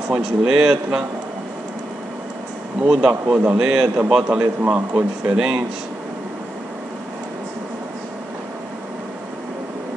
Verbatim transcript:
fonte de letra, muda a cor da letra, bota a letra uma cor diferente.